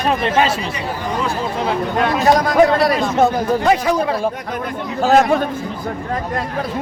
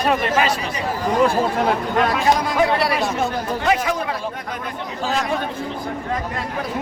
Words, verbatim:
বাইশ মাস কোনো সমস্যা লাগবে